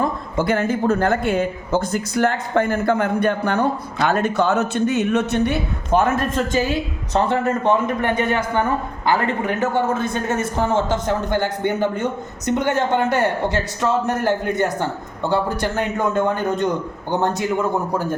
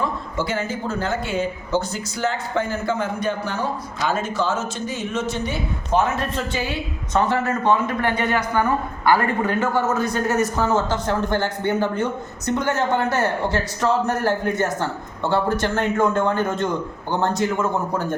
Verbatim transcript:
ఓకేనండి. ఇప్పుడు నెలకి ఒక సిక్స్ ల్యాక్స్ పైన ఇన్కమ్ ఎర్న్ చేస్తున్నాను. ఆల్రెడీ కార్ వచ్చింది, ఇల్లు వచ్చింది, ఫారెన్ ట్రిప్స్ వచ్చాయి, సంవత్సరం రెండు ఫారెన్ ట్రిప్లు ఎంజాయ్ చేస్తున్నాను. ఆల్రెడీ ఇప్పుడు రెండో కార్ కూడా రీసెంట్గా తీసుకున్నాను, worth of seventy five lakhs BMW. సింపుల్గా చెప్పాలంటే ఒక ఎక్స్ట్రాడినరీ లైఫ్ లీడ్ చేస్తాను. ఒకప్పుడు చిన్న ఇంట్లో ఉండేవాడిని, రోజు ఒక మంచి ఇల్లు కూడా కొనుక్కోవడం జరిగింది.